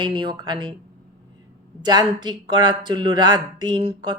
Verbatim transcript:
ওখানে যান্ত্রিক করার চলল রাত দিন।